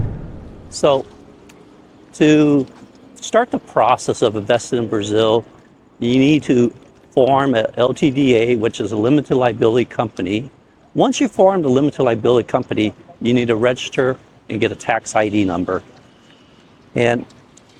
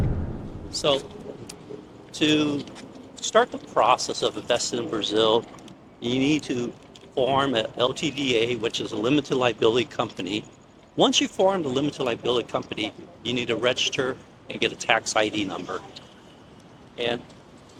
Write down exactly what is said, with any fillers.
So to start the process of investing in Brazil, you need to form a L T D A, which is a limited liability company. Once you form the limited liability company, you need to register and get a tax I D number. And